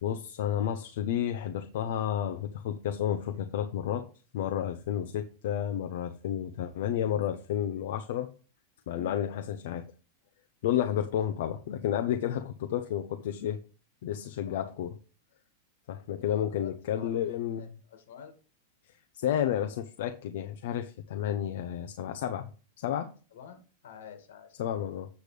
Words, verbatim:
بص، أنا مصر دي حضرتها بتاخد كأس أمم أفريقيا ثلاث مرات. مرة ألفين وستة، مرة ألفين وثمانية، مرة ألفين وعشرة مع المعلم حسن شحاتة. دول اللي حضرتهم طبعا، لكن قبل كده كنت طفل ما كنتش إيه لسه شجعت كورة. فاحنا كده ممكن طب سؤال نتكلم. سؤال سامع بس مش متأكد، يعني مش عارف، يا تمانية يا سبعة، سبعة سبعة. طبعا عايش عايش. سبع مرات.